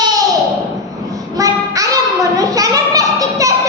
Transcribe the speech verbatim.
अरे मनुष्याने प्लास्टिकचा